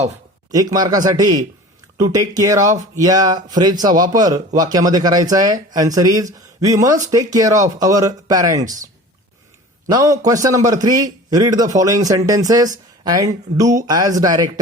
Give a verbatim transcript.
Of. एक मार्कासाठी to take care of या फ्रेजचा वापर वाक्यामध्ये करायचा आहे. Answer is we must take care of our parents. Now question number three, read the following sentences and do as directed.